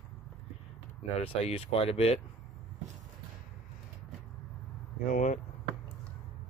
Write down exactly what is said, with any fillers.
Notice I use quite a bit. You know what?